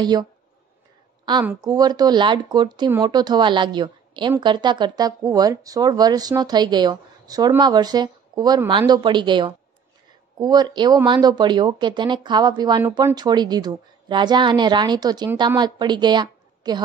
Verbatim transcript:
રહ્યો. આમ કુંવર તો લાડકોટથી મોટો થવા લાગ્યો. એમ કરતાં કરતાં કુંવર સોળ વર્ષનો થઈ ગયો. સોળમા વર્ષે કુંવર માંદો પડી ગયો. કુંવર એવો માંદો પડ્યો કે તેને ખાવા પીવાનું પણ છોડી દીધું. રાજા અને રાણી તો ચિંતામાં પડી ગયા કે